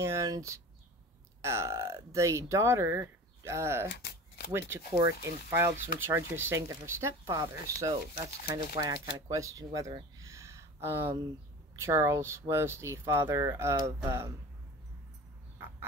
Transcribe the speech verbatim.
And uh, the daughter uh, went to court and filed some charges saying that her stepfather, so that's kind of why I kind of question whether um, Charles was the father of, um,